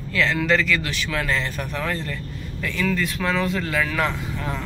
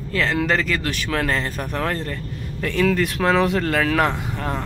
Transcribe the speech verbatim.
ये अंदर के दुश्मन है, ऐसा समझ रहे। तो इन दुश्मनों से लड़ना, हाँ